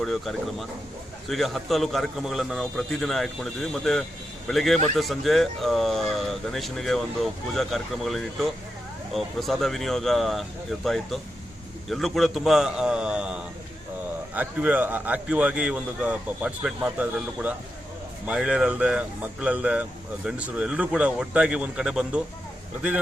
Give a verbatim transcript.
ಹೊಡೆಯೋ ಕಾರ್ಯಕ್ರಮ. ಸೊ ಈಗ ಹತ್ತು ಹಲವು ಕಾರ್ಯಕ್ರಮಗಳನ್ನು ನಾವು ಪ್ರತಿದಿನ ಇಟ್ಕೊಂಡಿದ್ದೀವಿ. ಮತ್ತು ಬೆಳಗ್ಗೆ ಮತ್ತು ಸಂಜೆ ಗಣೇಶನಿಗೆ ಒಂದು ಪೂಜಾ ಕಾರ್ಯಕ್ರಮಗಳನ್ನಿಟ್ಟು ಪ್ರಸಾದ ವಿನಿಯೋಗ ಇರ್ತಾ ಇತ್ತು. ಎಲ್ಲರೂ ಕೂಡ ತುಂಬ ಆಕ್ಟಿವ್ ಆಕ್ಟಿವ್ ಆಗಿ ಒಂದು ಪಾರ್ಟಿಸಿಪೇಟ್ ಮಾಡ್ತಾ ಇದ್ರು. ಎಲ್ಲರೂ ಕೂಡ ಮಹಿಳೆಯರಲ್ಲದೆ, ಮಕ್ಕಳಲ್ಲದೆ, ಗಂಡಸರು ಎಲ್ಲರೂ ಕೂಡ ಒಟ್ಟಾಗಿ ಒಂದು ಕಡೆ ಬಂದು ಪ್ರತಿದಿನ